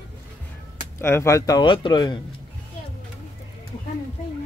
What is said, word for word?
Hace falta otro.